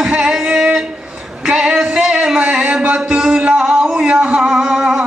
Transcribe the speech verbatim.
है ये कैसे मैं बतलाऊं यहाँ।